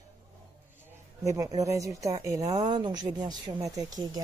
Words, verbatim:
Mais bon, le résultat est là, donc je vais bien sûr m'attaquer également